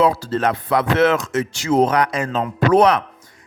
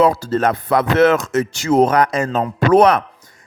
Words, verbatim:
porte de la faveur et tu auras un emploi.